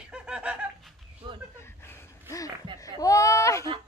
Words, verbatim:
โอ้ย